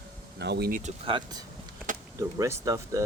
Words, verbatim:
Now we need to cut the rest of the